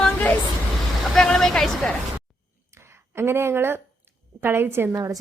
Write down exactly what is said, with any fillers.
അപ്പൊ ഞങ്ങൾ പോയി കഴിച്ചിട്ട് വരാം. അങ്ങനെ ഞങ്ങള് കടയിൽ ചെന്ന് അവിടെ